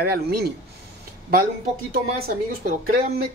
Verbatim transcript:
de aluminio. Vale un poquito más, amigos, pero créanme